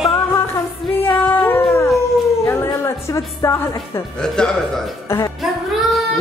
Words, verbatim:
طه خمسمية. يلا يلا شبت تستاهل اكثر. تعبت هاي. مبروك.